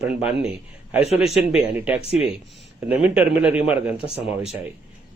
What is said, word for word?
बांधणे, आयसोलेशन बे आणि टॅक्सीवे, नवीन टर्मिनल इमारत यांचा समावेश आहे.